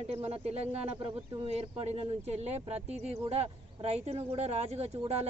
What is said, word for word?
అంటే మన తెలంగాణ ప్రభుత్వం ఏర్పడిన నుంచెల్లే ప్రతిదీ కూడా రైతును కూడా రాజుగా చూడాలని